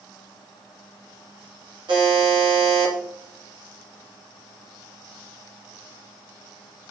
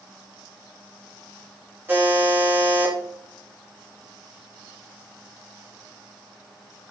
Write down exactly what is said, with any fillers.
(no speech)